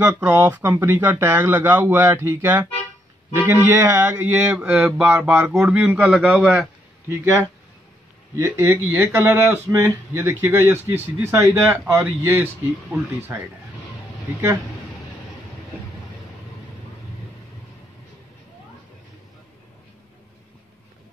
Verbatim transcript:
क्रॉफ company का tag लगा हुआ है, ठीक है। लेकिन ये है, ये बार बारकोड भी उनका लगा हुआ है, ठीक है। ये एक ये कलर है उसमें, ये देखिएगा, ये इसकी सीधी साइड है और ये इसकी उल्टी साइड है, ठीक है।